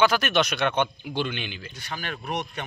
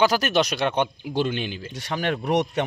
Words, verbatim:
কথাতেই দর্শকরা গরু নিয়ে নিবে। সামনের গ্রোথ কেমন?